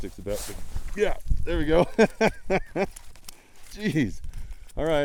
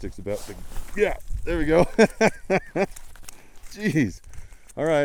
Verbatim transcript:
Sticks about to, yeah, there we go. Jeez. All right.